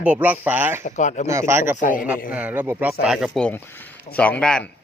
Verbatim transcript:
ระบบล็อกฝาฝากระโปรงครับระบบล็อกฝากระโปรงสองด้าน